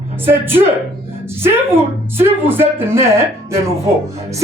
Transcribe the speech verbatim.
C'est Dieu. Si vous, si vous êtes né de nouveau,